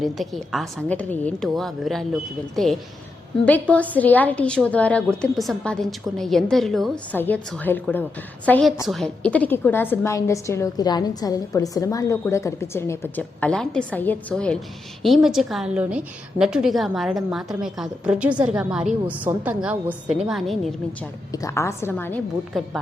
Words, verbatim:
ఇంతకీ ఆ సంఘటన ఏంటో ఆ వివరాల్లోకి వెళ్తే, బిగ్ బాస్ రియాలిటీ షో ద్వారా గుర్తింపు సంపాదించుకున్న ఎందరిలో సయ్యద్ సోహెల్ కూడా ఒకరు. సయ్యద్ సోహెల్ ఇతనికి కూడా సినిమా ఇండస్ట్రీలోకి రాణించాలని పలు సినిమాల్లో కూడా కనిపించిన నేపథ్యం. అలాంటి సయ్యద్ సోహెల్ ఈ మధ్య కాలంలోనే నటుడిగా మారడం మాత్రమే కాదు, ప్రొడ్యూసర్గా మారి ఓ సొంతంగా ఓ సినిమానే నిర్మించాడు. ఇక ఆ సినిమానే బూట్ కట్